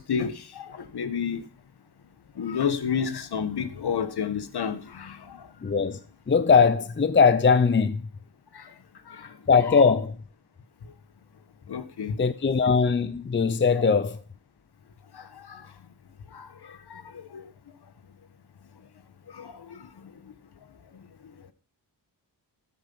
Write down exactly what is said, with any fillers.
take maybe we just risk some big odds, you understand? Yes. Look at look at Germany, Qatar Okay. taking on Dusseldorf.